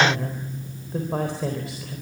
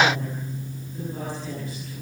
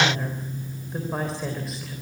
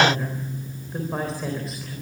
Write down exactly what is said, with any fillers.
the bystanders